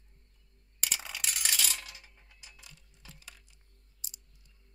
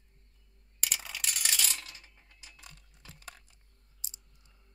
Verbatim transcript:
(no speech)